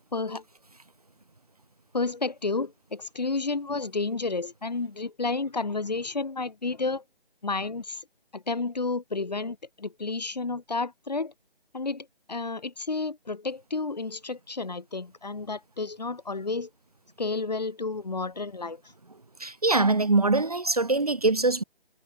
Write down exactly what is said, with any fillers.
per- perspective, exclusion was dangerous, and replying conversation might be the mind's attempt to prevent repletion of that threat. And it uh, it's a protective instruction, I think, and that does not always scale well to modern life. Yeah, I mean, like modern life certainly gives us